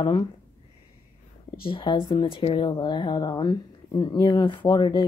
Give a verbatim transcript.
bottom. It just has the material that I had on. And even if water did